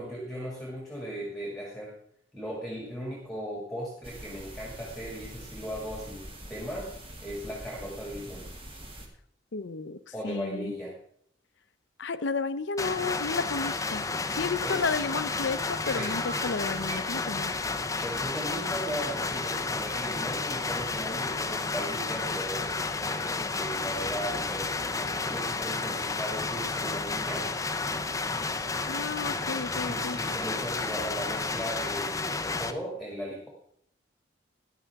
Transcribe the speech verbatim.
Yo, yo no soy mucho de, de, de hacer lo, el, el único postre que me encanta hacer, y ese sí lo hago sin tema, es la carlota de limón Uh, o de sí. vainilla. Ay, la de vainilla no, no, no la conozco. Sí he visto la de limón que he hecho, pero nunca he hecho la de vainilla. Cuéntame. Pues es lo mismo, nada más que le pones el limón y le pones un poquito de vainilla, pero de manera diferente. Yo sí tengo certificado dulce de vainilla Ah, ok, ok, y, ok. y con eso se llama la mezcla de, de todo en la licuadora.